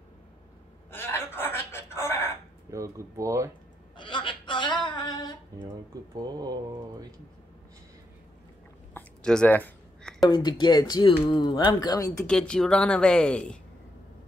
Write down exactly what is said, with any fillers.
You're a good boy. You're a good boy. Joseph. I'm coming to get you. I'm coming to get you. Run away.